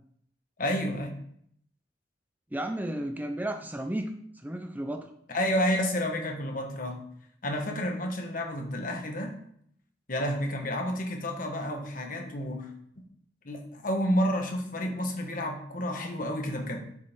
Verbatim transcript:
ايوه ايوه يا عم كان بيلعب في سيراميكا سيراميكا كليوباترا. ايوه هي سيراميكا كليوباترا. انا فاكر الماتش اللي لعبه ضد الاهلي ده، يا لهوي كان بيلعبوا تيكي تاكا بقى وحاجات و... لا، اول مره اشوف فريق مصر بيلعب كرة حلوه قوي كده بجد.